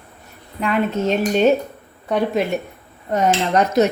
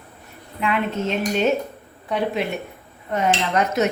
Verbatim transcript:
நானுக்கு எள் கருப்பு எள் நான் வறுத்து